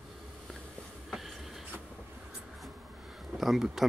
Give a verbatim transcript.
Там, там